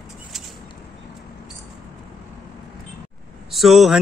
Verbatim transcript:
सो so,